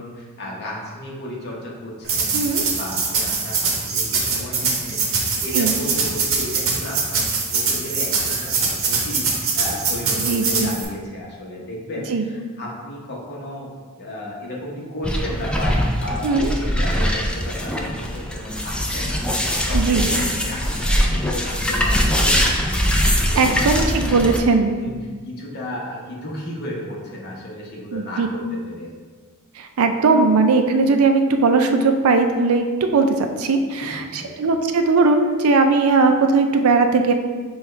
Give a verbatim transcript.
আ গাছ নিয়ে পরিচর্যা করছেন হুম। বা আপনি আপনার কাছে একটু সময় দিচ্ছেন, এটা জি। করতে, করতে এটা কিন্তু আপনার বলতে গেলে এক ধরনের পদ্ধতি আ পরিণত জি, হয়ে জি। দাঁড়িয়েছে আসলে। দেখবেন জি। আপনি কখনো আ এরকম কি করছেন না বা আ হুম। করবেন না এরকম হতে পারে বা ভবিষ্যতে কোনো ভাবছেন? জি। একদম ঠিক বলেছেন। কিছুটা কি দুঃখী হয়ে পড়ছেন আসলে সেগুলো না জি। করতে পেরে? একদম মানে এখানে যদি আমি একটু বলার সুযোগ পাই তাহলে একটু বলতে চাচ্ছি। জি, সেটা অবশ্যই। হচ্ছে ধরুন যে আমি আ কোথাও একটু বেড়াতে গে